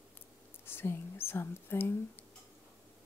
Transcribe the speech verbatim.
seeing something